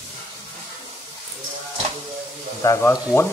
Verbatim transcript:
Người ta gói cuốn